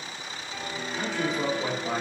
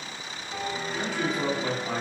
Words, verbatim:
Country Club went by